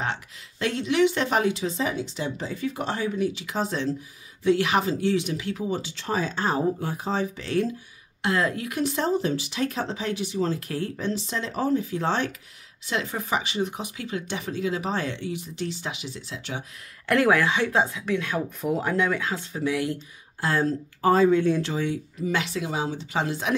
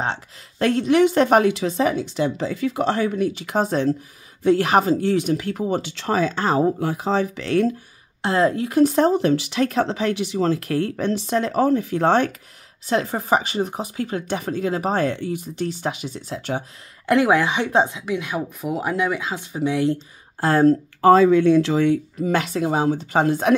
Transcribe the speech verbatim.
back. They lose their value to a certain extent, but if you've got a Hobonichi cousin that you haven't used and people want to try it out, like I've been, uh, you can sell them. Just take out the pages you want to keep and sell it on if you like. Sell it for a fraction of the cost. People are definitely going to buy it. Use the D-stashes, et cetera. Anyway, I hope that's been helpful. I know it has for me. Um, I really enjoy messing around with the planners. And